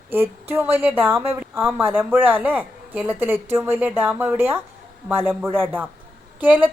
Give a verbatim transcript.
ഏറ്റവും വലിയ ഡാം എവിടെ? ആ മലമ്പുഴ അല്ലേ. കേരളത്തിലെ ഏറ്റവും വലിയ ഡാം എവിടെയാ? മലമ്പുഴ ഡാം. കേരള